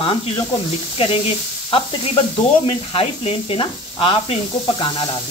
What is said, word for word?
तमाम चीज़ों को मिक्स करेंगे। अब तकरीबन दो मिनट हाई फ्लेम पे ना आपने इनको पकाना लाजमी।